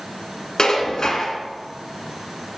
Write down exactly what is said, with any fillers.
(no speech)